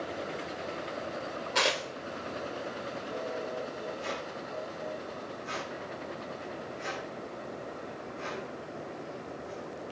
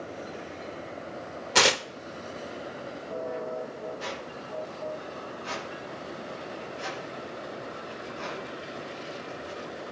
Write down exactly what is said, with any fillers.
(no speech)